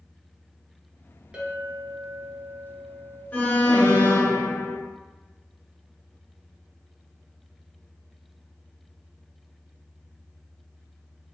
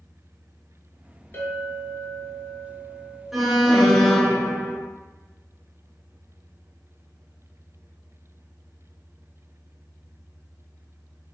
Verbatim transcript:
(no speech)